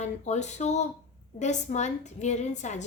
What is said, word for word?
And also this month we are in Sagittarius.